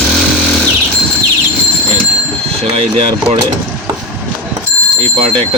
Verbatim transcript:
সেলাই দেওয়ার পরে এই পার্টে একটা